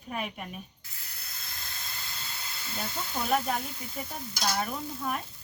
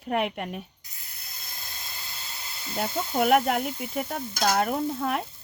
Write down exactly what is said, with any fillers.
Fry প্যানে। দেখো খোলা জালি পিঠেটা দারুণ হয়।